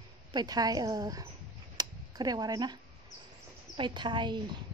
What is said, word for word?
ไปถ่ายเออเขาเรียกว่าอะไรนะไปถ่าย